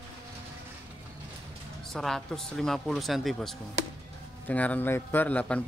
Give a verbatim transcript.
seratus lima puluh sentimeter bosku, dengan lebar delapan